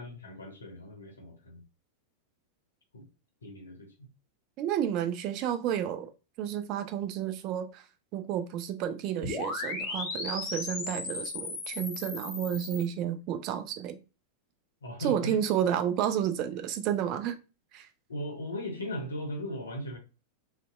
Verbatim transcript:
谈关税，然后没什么谈移民的事情。那你们学校会有就是发通知说，如果不是本地的学生的话，可能要随身带着什么签证啊，或者是一些护照之类的。哦，这我听说的啊，我不知道是不是真的，是真的吗？我我们也听很多，可是我完全没